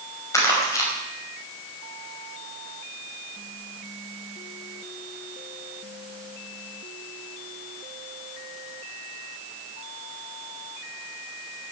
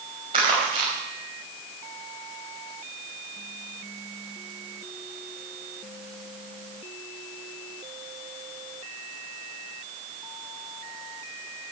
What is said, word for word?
(no speech)